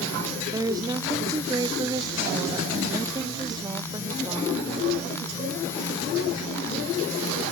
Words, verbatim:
There is nothing too great for his power, and nothing too small for his love.